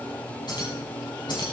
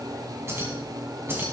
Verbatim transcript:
(no speech)